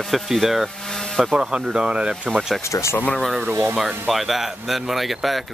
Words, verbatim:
fifty there. If I put a hundred on, I'd have too much extra. So I'm gonna run over to Walmart and buy that, and then when I get back